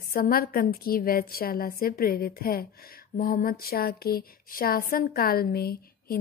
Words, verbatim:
समरकंद की वेधशाला से प्रेरित है। मोहम्मद शाह के शासनकाल में